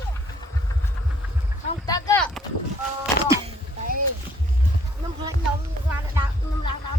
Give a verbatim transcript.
Không tắc á. Ờ, đấy. Nó hơi nóng ra đã, nó đang đang